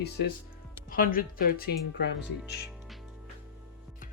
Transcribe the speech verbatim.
pieces, one hundred thirteen grams each.